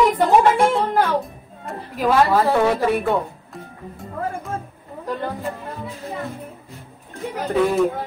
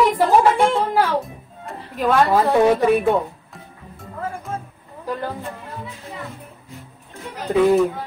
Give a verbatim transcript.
Sa mo ba ni? Sige, one, two, three, go. Tulong. Three.